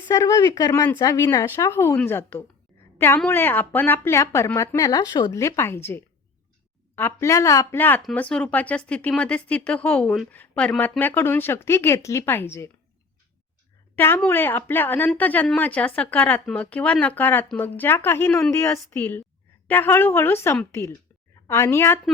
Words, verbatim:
सर्व विकर्मांचा विनाश होऊन जातो। त्यामुळे आपण आपल्या परमात्म्याला शोधले पाहिजे। आपल्याला आपल्या आत्मस्वरूपाच्या स्थितीमध्ये स्थित होऊन परमात्म्याकडून शक्ती घेतली पाहिजे। त्यामुळे आपल्या अनंत जन्माच्या सकारात्मक किंवा नकारात्मक ज्या काही नोंदी असतील त्या हळूहळू संपतील आणि आत्मा